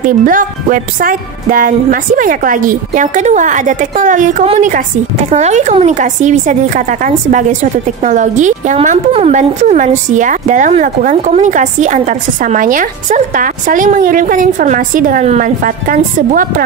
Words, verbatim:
seperti blog, website, dan masih banyak lagi. Yang kedua, ada teknologi komunikasi. Teknologi komunikasi bisa dikatakan sebagai suatu teknologi yang mampu membantu manusia dalam melakukan komunikasi antar sesamanya serta saling mengirimkan informasi dengan memanfaatkan sebuah perangkat